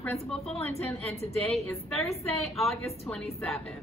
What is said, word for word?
Principal Fullington, and today is Thursday, August twenty-seventh.